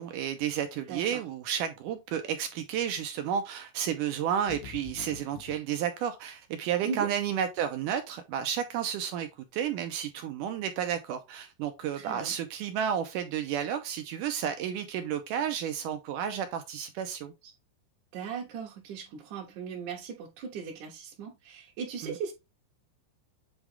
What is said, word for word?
Et des ateliers D'accord. où chaque groupe peut expliquer justement ses besoins et puis ses éventuels désaccords. Et puis avec un Mmh. animateur neutre, bah, chacun se sent écouté, même si tout le monde n'est pas d'accord. Donc euh, Très bah, bien. ce climat en fait de dialogue, si tu veux, ça évite les blocages et ça encourage la participation. D'accord, OK, je comprends un peu mieux. Merci pour tous tes éclaircissements et tu sais Mm. si